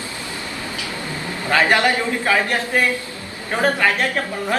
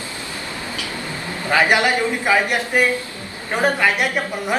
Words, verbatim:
राजाला जेवढी काळजी असते तेवढं राजाच्या प्रधान